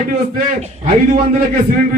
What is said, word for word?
వస్తే ఐదు వందలకే సిలిండర్